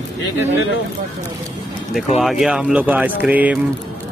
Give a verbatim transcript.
देखो आ गया हम लोग का आइसक्रीम।